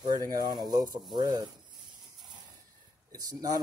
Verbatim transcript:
spreading it on a loaf of bread. It's not